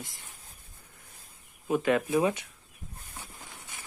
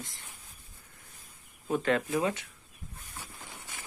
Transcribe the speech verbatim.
Wo der blubert?